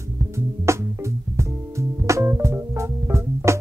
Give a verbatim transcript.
(no speech)